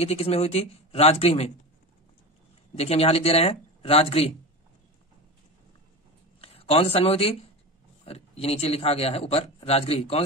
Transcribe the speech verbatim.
थी, किसमें हुई थी? राजगृह में। देखिए हम यहां लिख दे रहे हैं राजगृह। कौन से सन में हुई थी? ये नीचे लिखा गया है ऊपर, राजगृह कौन